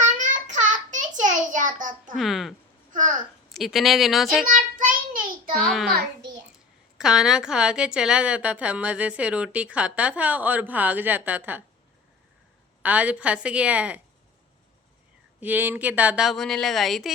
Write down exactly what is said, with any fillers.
खाना खाते चल जाता था। हम्म हाँ इतने दिनों से मरता ही नहीं था, मर दिया। खाना खा के चला जाता था, मजे से रोटी खाता था और भाग जाता था। आज फंस गया है। ये इनके दादा अबू ने लगाई थी।